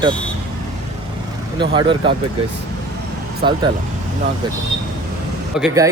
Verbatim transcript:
ಇನ್ನೂ hard work ಆಗಬೇಕು guys, ಸಾಲ್ತಾ ಇಲ್ಲ, ಇನ್ನೂ ಆಗಬೇಕು. Okay guys.